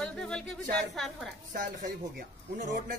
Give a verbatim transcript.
बोल के भी चार साल हो रहा साल करीब हो गया उन्हें रोड ने